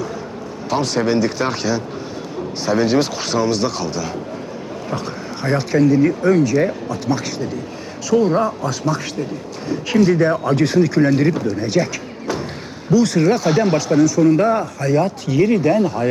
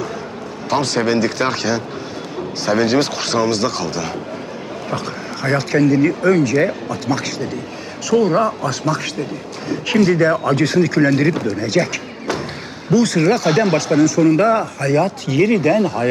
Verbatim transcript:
Tam sevindik derken sevincimiz kursağımızda kaldı. Bak, hayat kendini önce atmak istedi. Sonra asmak istedi. Şimdi de acısını külendirip dönecek. Bu sırra kadem basmanın sonunda hayat yeniden hayat.